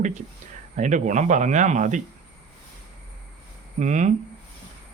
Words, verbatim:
കുടിക്കും. അതിൻ്റെ ഗുണം പറഞ്ഞാൽ മതി.